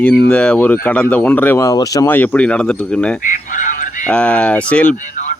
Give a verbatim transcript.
இந்த ஒரு கடந்த ஒன்றரை வருஷமாக எப்படி நடந்துகிட்ருக்குன்னு சேல்